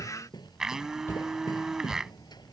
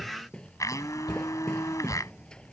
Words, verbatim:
(no speech)